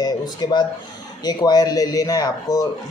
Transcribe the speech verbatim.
उसके बाद एक वायर ले लेना है आपको